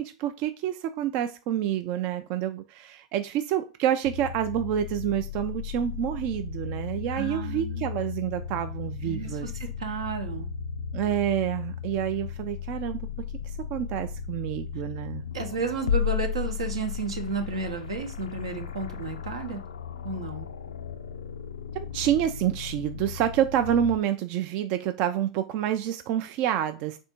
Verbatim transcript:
Gente, por que que isso acontece comigo, né, quando eu é difícil porque eu achei que as borboletas do meu estômago tinham morrido, né, e aí eu vi que Ah. elas ainda estavam vivas. Ressuscitaram. É, e aí eu falei: "Caramba, por que que isso acontece comigo, né?". E as mesmas borboletas você tinha sentido na primeira vez, no primeiro encontro na Itália, ou não? Eu tinha sentido, só que eu estava num momento de vida que eu estava um pouco mais desconfiada.